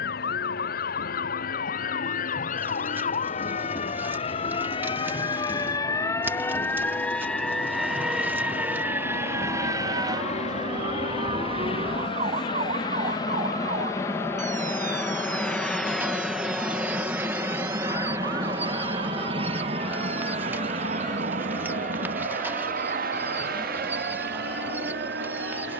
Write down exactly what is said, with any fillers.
(no speech)